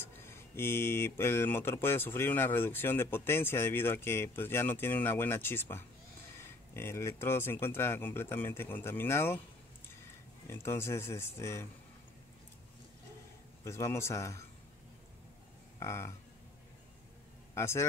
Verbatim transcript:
y el motor puede sufrir una reducción de potencia debido a que pues ya no tiene una buena chispa. El electrodo se encuentra completamente contaminado, entonces este pues vamos a, a hacer